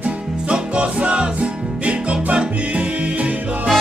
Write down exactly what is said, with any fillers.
son cosas incompartibles.